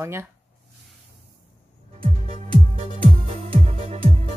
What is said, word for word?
nha.